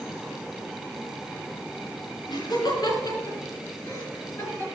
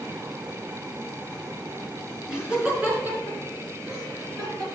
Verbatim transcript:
(no speech)